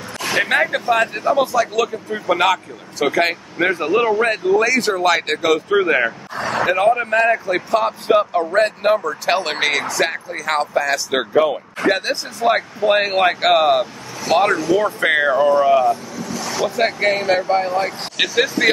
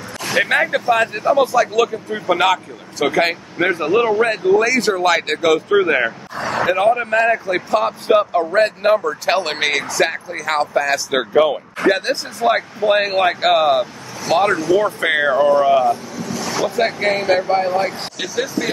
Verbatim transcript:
It magnifies, it's almost like looking through binoculars, okay? There's a little red laser light that goes through there. It automatically pops up a red number telling me exactly how fast they're going. Yeah, this is like playing like uh, Modern Warfare or uh, what's that game everybody likes? Is this the